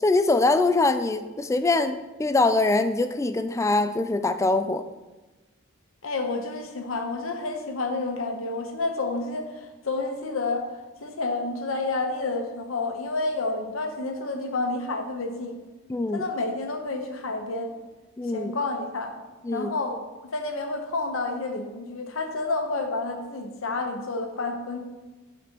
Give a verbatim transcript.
就你走在路上，你随便遇到个人，你就可以跟他就是打招呼。哎，我就是喜欢，我真的很喜欢那种感觉。我现在总是总是记得之前住在意大利的时候，因为有一段时间住的地方离海特别近，真嗯的每天都可以去海边闲嗯逛一下。然嗯后在那边会碰到一些邻居，他真的会把他自己家里做的饭分